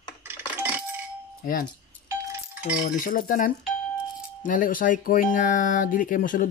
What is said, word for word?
Ayan. So nisulod tanan. Nalay usahay coin nga dili kay mosulod